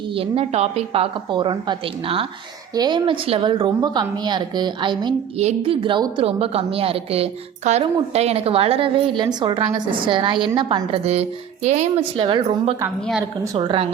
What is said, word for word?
என்ன டாபிக் பார்க்க போகிறோன்னு பார்த்தீங்கன்னா, ஏஎம்ஹெச் லெவல் ரொம்ப கம்மியாக இருக்குது. ஐ மீன் எக்கு க்ரௌத் ரொம்ப கம்மியாக இருக்குது. கருமுட்டை எனக்கு வளரவே இல்லைன்னு சொல்கிறாங்க சிஸ்டர், நான் என்ன பண்ணுறது? ஏஎம்ஹெச் லெவல் ரொம்ப கம்மியாக இருக்குதுன்னு சொல்கிறாங்க.